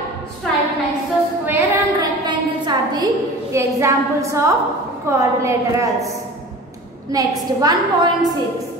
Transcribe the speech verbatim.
straight lines. So square and rectangles are the examples of quadrilaterals. Next, one point six.